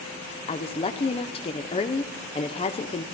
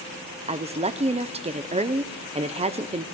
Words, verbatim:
I was lucky enough to get it early, and it hasn't been